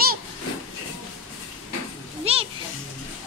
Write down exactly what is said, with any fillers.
Wait. Wait.